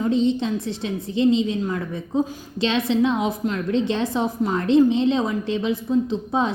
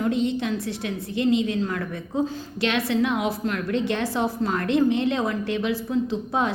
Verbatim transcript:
ನೋಡಿ ಈ ಕನ್ಸಿಸ್ಟೆನ್ಸಿಗೆ ನೀವೇನು ಮಾಡಬೇಕು, ಗ್ಯಾಸನ್ನು ಆಫ್ ಮಾಡಿಬಿಡಿ. ಗ್ಯಾಸ್ ಆಫ್ ಮಾಡಿ ಮೇಲೆ ಒಂದು ಟೇಬಲ್ ಸ್ಪೂನ್ ತುಪ್ಪ